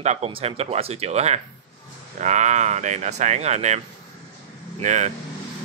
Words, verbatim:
Ta cùng xem kết quả sửa chữa ha. Đó, đèn đã sáng rồi anh em nè.